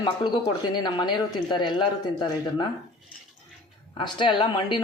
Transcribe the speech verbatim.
ಮಕ್ಳಿಗೂ ಕೊಡ್ತೀನಿ, ನಮ್ಮ ಮನೆಯವರು ತಿಂತಾರೆ, ಎಲ್ಲರೂ ತಿಂತಾರೆ ಇದನ್ನು. ಅಷ್ಟೇ ಅಲ್ಲ, ಮಂಡಿ